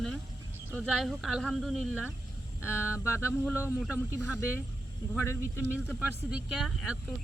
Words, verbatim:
তো যাই হোক আলহামদুলিল্লাহ বাদাম হলো মোটামুটিভাবে ঘরের ভিতরে মিলতে পারছি দেখে এত